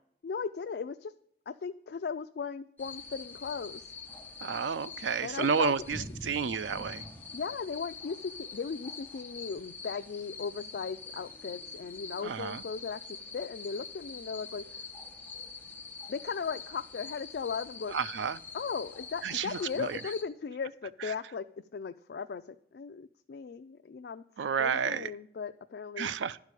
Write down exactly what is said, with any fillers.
No, I didn't. It was just I think 'cause I was wearing form-fitting clothes. Oh, okay. And So I no one felt was used to seeing you that way. Yeah, they weren't used to see they were used to seeing me in baggy, oversized outfits, and, you know, I was wearing Uh-huh. clothes that actually fit, and they looked at me and they were like going they kinda, like, cocked their head. I see a lot of them going, Uh-huh. "Oh, is that is She that looks you?" familiar. It's only been two years, but they act like it's been, like, forever. I said, "Uh, it's me. You know, I'm still the Right. same," but apparently